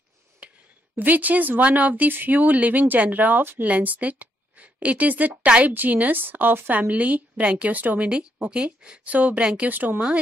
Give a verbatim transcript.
which is one of the few living genera of lancelet. It is the type genus of family Branchiostomidae. Okay, so Branchiostoma